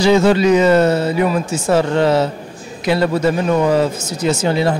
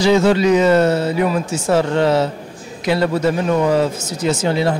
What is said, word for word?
يظهر لي اليوم انتصار كان لابد منه في السيتياسيون اللي نحن